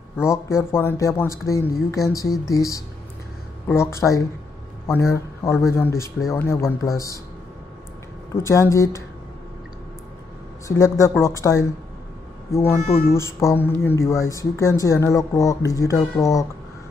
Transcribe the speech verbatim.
Lock your phone and tap on screen. You can see this clock style on your always on display on your OnePlus. To change it, select the clock style you want to use from your device. You can see analog clock, digital clock,